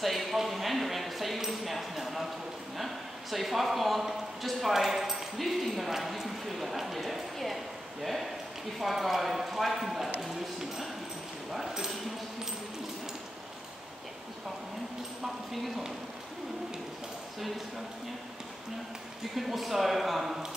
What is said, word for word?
Say you hold your hand around it, say you're his mouth now and I'm talking, no? So if I've gone, just by lifting the rein, you can feel that, yeah? Yeah. Yeah? If I go and tighten that and loosen it, you can feel that, but you can also feel it with this, yeah? Yeah. Just pop your hand, just pop your fingers on it. Mm-hmm. So you just go, yeah, yeah. You can also, um,